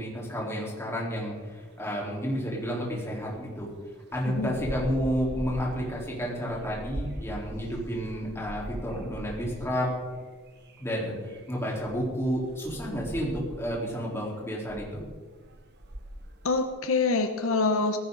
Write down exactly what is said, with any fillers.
Rutinitas kamu yang sekarang yang, eee, mungkin bisa dibilang lebih sehat gitu. Mhm. Adaptasi kamu mengaplikasikan cara tadi yang ngidupin, eee, fitur do not disturb dan ngebaca buku, susah nggak sih untuk, eee, bisa ngebangun kebiasaan itu? Oke, kalau